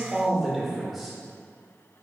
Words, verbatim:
all the difference.